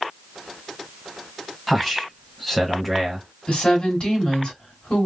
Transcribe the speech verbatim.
"Hush," said Andrea. "The seven demons, who